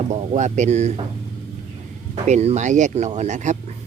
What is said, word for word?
บอกว่าเป็นเป็นไม้แยกหน่อนะครับ